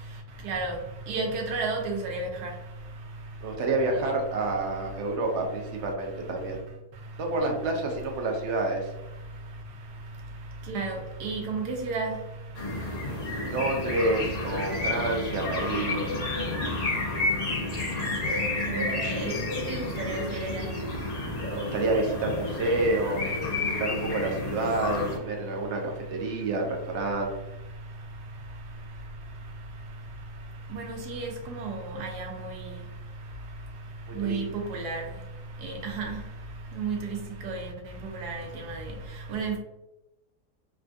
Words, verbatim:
Claro, ¿y a qué otro lado te gustaría viajar? Me gustaría viajar a Europa principalmente también. No por las playas, sino por las ciudades. Claro, ¿y como qué ciudad? Londres o Francia, París. ¿Qué te gustaría hacer allá? Me gustaría visitar museos, visitar un poco las ciudades, ver alguna cafetería, restaurante. Bueno, sí, es como allá muy, Muy muy turístico. popular, eh, ajá, muy turístico y muy popular el tema de, bueno,